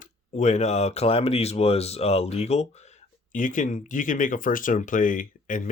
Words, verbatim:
when uh, Calamities was uh, legal, you can you can make a first turn play and